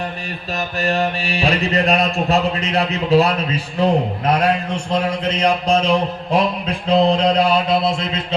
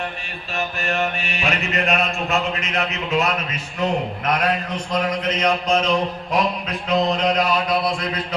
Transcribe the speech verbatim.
ફરીથી બે દાણા ચોખા પકડી રાખી ભગવાન વિષ્ણુ નારાયણ નું સ્મરણ કરી આપવાનો. ઓમ વિષ્ણુ